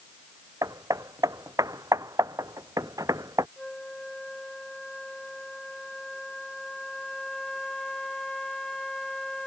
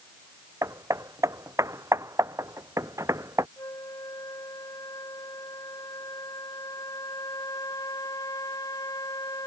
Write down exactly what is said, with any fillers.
(no speech)